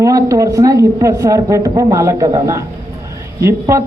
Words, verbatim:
ಮೂವತ್ತು ವರ್ಷನಾಗ ಇಪ್ಪತ್ತು ಸಾವಿರ ಕೋಟಿ ರೂಪಾಯಿ ಮಾಲಕ್ ಅದಾನ. ಇಪ್ಪತ್ತು